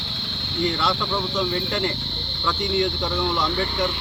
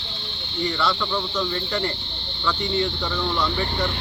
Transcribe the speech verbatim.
ఈ రాష్ట్ర ప్రభుత్వం వెంటనే ప్రతి నియోజకవర్గంలో అంబేద్కర్